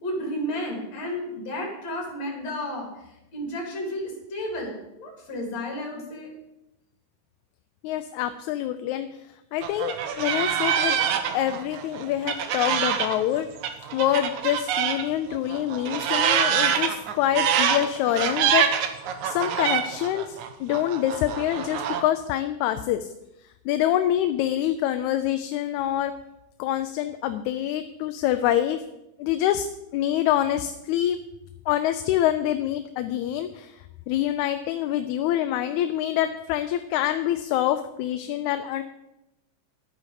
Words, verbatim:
would remain, and that trust made the interaction feel stable, not fragile, I would say. Yes, absolutely. And I think when I sit with everything we have talked about, what this union truly means to me is this quiet reassurance that some connections don't disappear just because time passes. They don't need daily conversation or constant update to survive. They just need honestly honesty when they meet again. Reuniting with you reminded me that friendship can be soft, patient, and